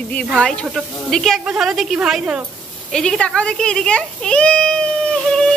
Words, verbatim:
দিদি ভাই ছোট দিকে একবার ধরো দেখি, ভাই ধরো, এইদিকে তাকাও দেখি, এইদিকে।